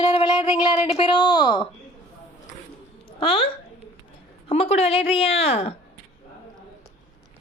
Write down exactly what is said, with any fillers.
விளையாடுறீங்களா ரெண்டு பேரும்? ஆ, அம்மா கூட விளையாடுறியா?